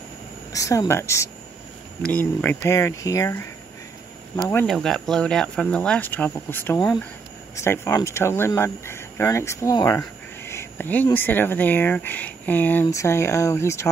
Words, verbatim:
So much needing repaired here. My window got blowed out from the last tropical storm. State Farm's totaling my darn Explorer. But he can sit over there and say, oh, he's